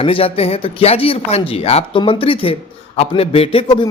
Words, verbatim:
आने जाते हैं तो क्या जी इरफान जी, आप तो मंत्री थे, अपने बेटे को भी